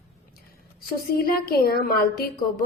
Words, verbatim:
सुशीला के यहाँ मालती को